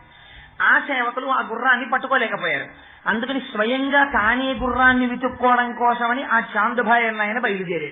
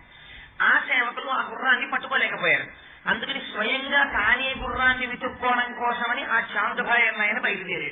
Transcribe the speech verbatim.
ఆ సేవకులు ఆ గుర్రాన్ని పట్టుకోలేకపోయారు. అందుకని స్వయంగా తానే గుర్రాన్ని వెతుక్కోవడం కోసమని ఆ చాందుభాయ్ అన్న ఆయన బయలుదేరాడు.